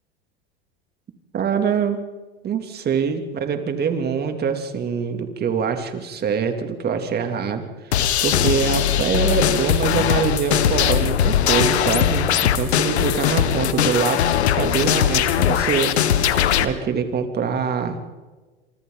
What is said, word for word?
Cara, não sei, vai depender muito assim do que eu acho certo, do que eu acho errado. Porque a fé é boa, mas a maioria concorre muita coisa, sabe? Então se você botar na ponta do lápis, às vezes você vai querer comprar.